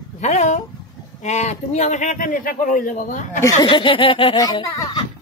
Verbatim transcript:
hello হ্যাঁ তুমি আমার সাথে একটা নেশা করো হইলো বাবা